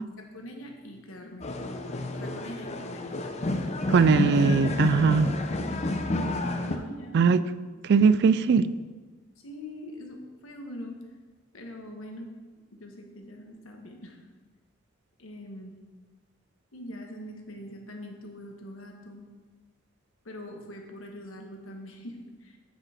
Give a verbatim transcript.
con ella y quedarme con ella. Con el, ajá. Ay, qué difícil. Sí, eso fue duro, pero bueno, yo sé que ya está bien. Em, y ya esa es mi experiencia. También tuve otro gato, pero fue por ayudarlo también.